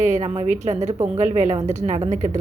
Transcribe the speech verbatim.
நம்ம வீட்டில் வந்துட்டு பொங்கல் வேலை வந்துட்டு நடந்துக்கிட்டு